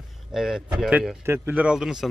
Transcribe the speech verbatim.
Evet yağıyor. Ted tedbirler aldınız sanırım.